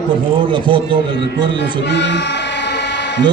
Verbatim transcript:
Por favor, la foto, les recuerdo, no se olviden.